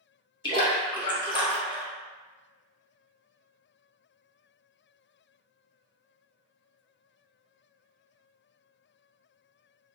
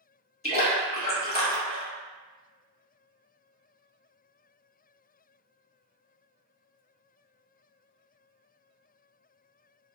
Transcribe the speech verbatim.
(no speech)